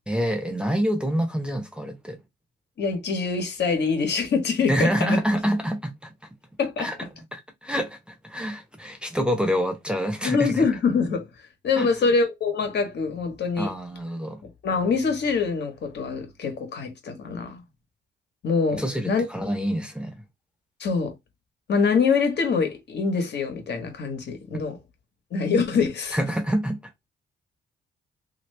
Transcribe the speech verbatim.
えーえ内容どんな感じなんですか、あれって。いや、一汁一菜でいいでしょっていう感じ。一言で終わっちゃう。そうそうそう。でも、それを細かく、本当に、ああ、なるほど。まあ、お味噌汁のことは結構書いてたかな。味噌もう、なん、汁って体にいいですね。そう。まあ、何を入れてもいいんですよ、みたいな感じの内容です。